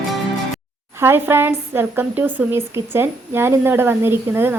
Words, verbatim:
Hi friends, welcome to Sumi's kitchen. ഞാനിന്നിവിടെ വന്നിരിക്കുന്നത്